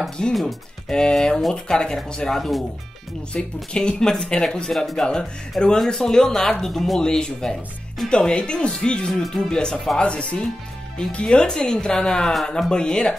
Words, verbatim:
Guinho, é, um outro cara que era considerado, não sei por quem, mas era considerado galã, era o Anderson Leonardo do molejo, velho. Então, e aí tem uns vídeos no YouTube dessa fase, assim, em que antes ele entrar na, na banheira,